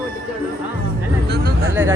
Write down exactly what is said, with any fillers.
നല്ല